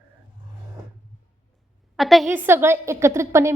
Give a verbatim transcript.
आता हे सगळं एकत्रितपणे